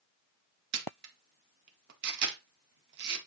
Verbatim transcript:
(no speech)